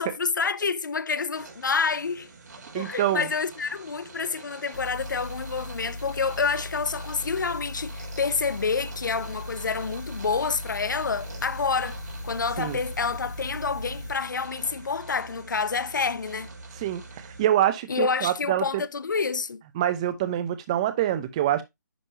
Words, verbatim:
tô frustradíssima que eles não... Ai... Então... Mas eu espero muito pra segunda temporada ter algum envolvimento, porque eu, eu acho que ela só conseguiu realmente perceber que algumas coisas eram muito boas pra ela agora, quando ela tá, ela tá tendo alguém pra realmente se importar, que no caso é a Fern, né? Sim, e eu acho que, e eu acho que o ponto ter... é tudo isso. Mas eu também vou te dar um adendo, que eu acho